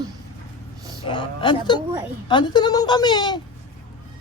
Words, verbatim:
Andito, andito naman kami.